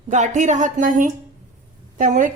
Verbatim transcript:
गाठी राहत नाही, त्यामुळे